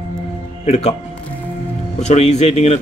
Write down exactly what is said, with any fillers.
എടുക്കാം. കുറച്ചുകൂടെ ഈസി ആയിട്ട് ഇങ്ങനെ